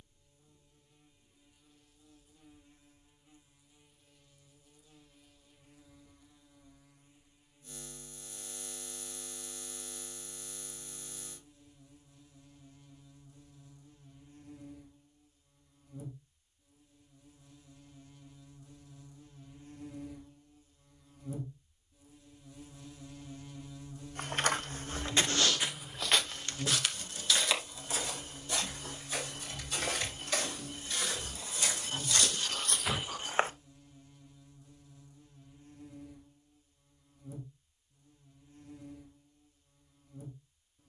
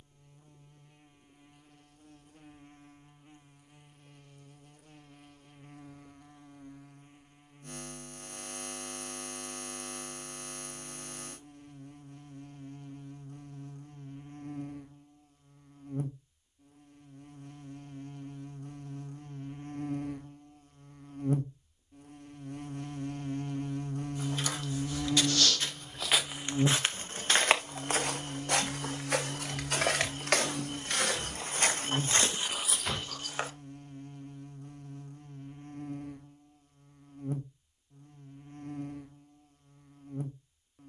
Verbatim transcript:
(no speech)